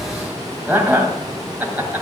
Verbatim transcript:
(no speech)